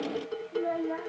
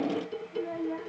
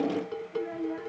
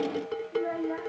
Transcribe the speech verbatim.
Iya, iya.